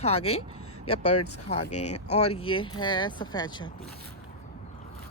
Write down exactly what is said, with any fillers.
खा गए या बर्ड्स खा गए। और ये है सफ़ेद शहतूत।